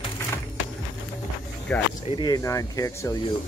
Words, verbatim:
Guys, eighty-eight point nine K X L U